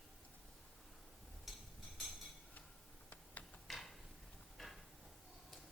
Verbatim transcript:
(no speech)